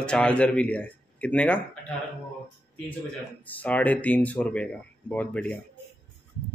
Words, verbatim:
Charger भी लिया है। कितने का? अठारह तीन सौ पचास साढ़े तीन सौ रुपये का। बहुत बढ़िया।